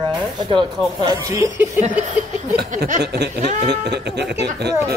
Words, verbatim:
I got a compact Jeep. Look at